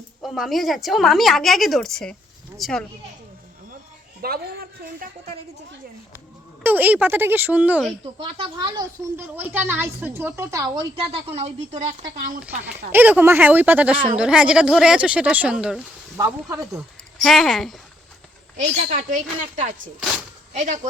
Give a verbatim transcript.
ও মামিও যাচ্ছে, ও মামি আগে আগে দৌড়ছে। চলো বাবু আমার ফোনটা কোথায় রেখেছে কি জানি। তো এই পাতাটা কি সুন্দর, এই তো পাতা ভালো সুন্দর। ওইটা না ছোটটা, ওইটা দেখো না, ওই ভিতরে একটা কাঙুর পাতাটা। এই দেখো মা, হ্যাঁ ওই পাতাটা সুন্দর, হ্যাঁ যেটা ধরে আছো সেটা সুন্দর। বাবু খাবে তো? হ্যাঁ হ্যাঁ এইটা কাটো, এখানে একটা আছে, এই দেখো